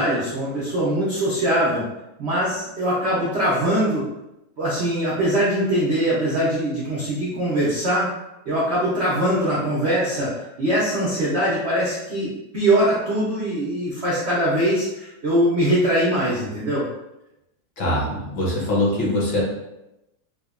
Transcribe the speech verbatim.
Eu sou uma pessoa muito sociável, mas eu acabo travando, assim, apesar de entender, apesar de, de conseguir conversar, eu acabo travando na conversa e essa ansiedade parece que piora tudo e, e faz cada vez eu me retrair mais, entendeu? Tá, você falou que você